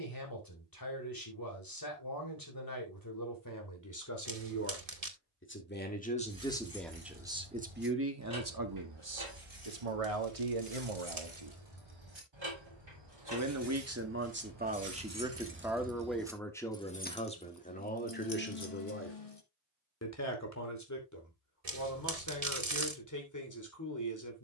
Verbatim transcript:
Hamilton, tired as she was, sat long into the night with her little family discussing New York, its advantages and disadvantages, its beauty and its ugliness, its morality and immorality. So in the weeks and months that followed, she drifted farther away from her children and husband and all the traditions of her life. Attack upon its victim, while the mustanger appeared to take things as coolly as if